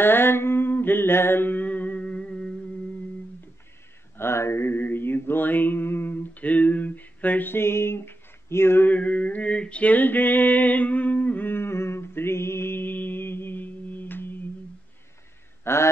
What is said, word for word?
And the land. Are you going to forsake your children free?